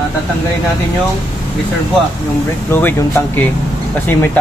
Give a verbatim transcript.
Tatanggalin natin yung reservoir, yung brake fluid, yung tangke, kasi may